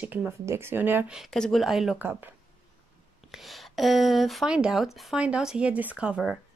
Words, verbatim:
كلمة في الديكسيونير كتقول I look up. uh, find out find out هي discover